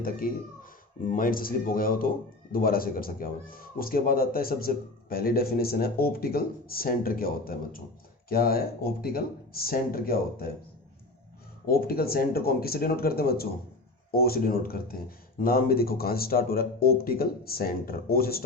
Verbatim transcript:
ताकि माइंड से स्लिप हो गया हो तो दोबारा से कर सके हमें। उसके बाद आता है सबसे पहली डेफिनेशन है ऑप्टिकल सेंटर क्या होता है बच्चों। क्या है ऑप्टिकल सेंटर क्या होता है? ऑप्टिकल सेंटर को हम किससे डिनोट करते हैं बच्चों? ओ से डिनोट करते हैं। नाम में देखो कहाँ से स्टार्ट हो रहा है, ऑप्टिकल सेंटर, ओ से